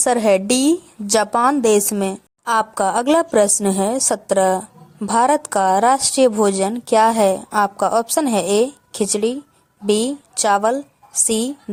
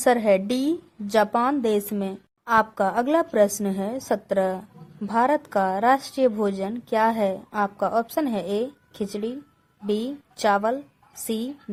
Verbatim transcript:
Answer है D, Japan देश में। आपका अगला प्रश्न है सत्रह, भारत का राष्ट्रीय भोजन क्या है? आपका ऑप्शन है ए खिचड़ी, बी चावल, सी